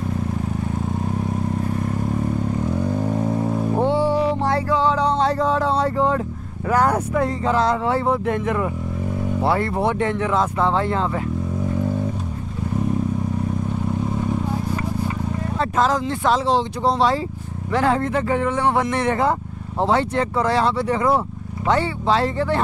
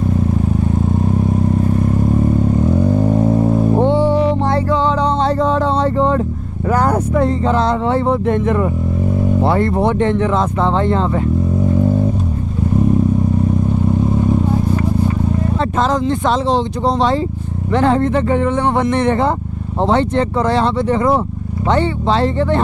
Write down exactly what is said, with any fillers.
Oh my God, oh my God, oh my God, रास्ता ही खराब है भाई, बहुत डेंजर भाई, बहुत डेंजर रास्ता है भाई यहाँ पे। अठारह उन्नीस साल का हो चुका हूँ भाई, मैंने अभी तक गजरोले में बंद नहीं देखा। और भाई चेक करो यहाँ पे, देख लो भाई बाइक है तो